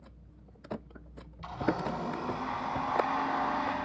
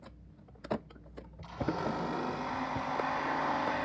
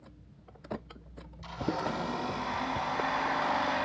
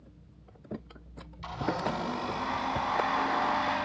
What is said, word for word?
(no speech)